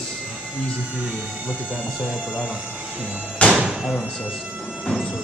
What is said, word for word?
Easy for you to look at that and say it, but I don't, you know, I don't assess.